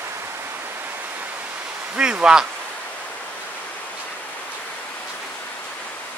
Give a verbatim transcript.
Viva!